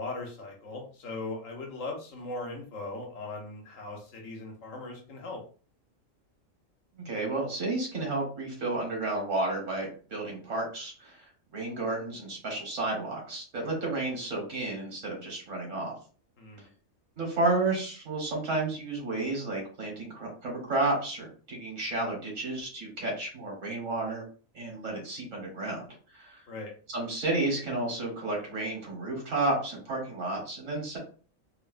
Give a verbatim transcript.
water cycle, so I would love some more info on how cities and farmers can help. Okay, well, cities can help refill underground water by building parks, rain gardens, and special sidewalks that let the rain soak in instead of just running off. Mm, The farmers will sometimes use ways like planting cro- cover crops or digging shallow ditches to catch more rainwater and let it seep underground. right. Some cities can also collect rain from rooftops and parking lots and then